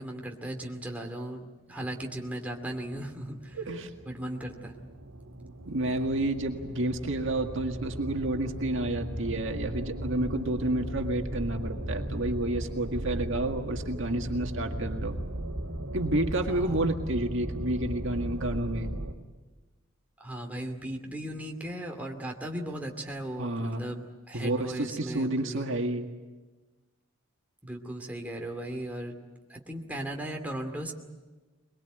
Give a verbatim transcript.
मन करता है जिम चला जाऊं, हालांकि जिम में जाता नहीं हूँ बट मन करता है। मैं वही जब गेम्स खेल रहा होता हूँ जिसमें उसमें कोई लोडिंग स्क्रीन आ जाती है, या फिर अगर मेरे को दो तीन मिनट थोड़ा वेट करना पड़ता है, तो भाई वही स्पॉटिफाई लगाओ और उसके गाने सुनना स्टार्ट कर लो, कि बीट काफ़ी मेरे को बोल लगती है जी एक वीकेंड के गाने गानों में। हाँ भाई, बीट भी यूनिक है और गाता भी बहुत अच्छा है वो, हाँ, मतलब हेड वॉइस तो वॉइस उसकी में सूदिंग सो पूरी। है ही। बिल्कुल सही कह रहे हो भाई। और आई थिंक कनाडा या टोरंटो